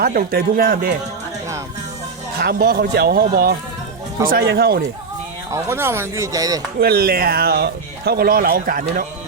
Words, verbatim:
อาตรงเตยผู้งามเด้ถามบอเขาจะเอาเขาบอผู้ชายยังเข้านี่เอาก็น่ามันดีใจเลยเว้นแล้วเขาก็รอเราโอกาสนี่เนาะ